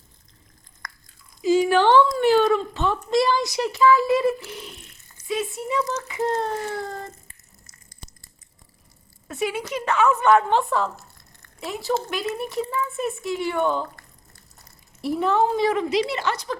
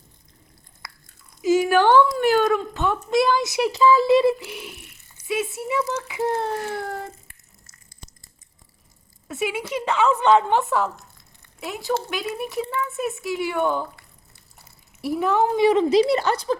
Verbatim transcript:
İnanmıyorum, patlayan şekerlerin sesine bakın. Seninkinde az var Masal. En çok Beren'inkinden ses geliyor. İnanmıyorum. Demir aç bak.